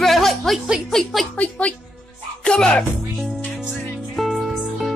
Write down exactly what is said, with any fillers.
はいはいはいはいはいはい。カモン